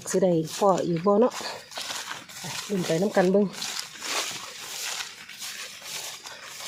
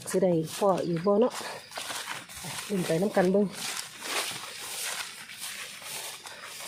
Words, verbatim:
สิได้พ่ออีกบ่เนาะขึ้นไปน้ำกันเบิ้ง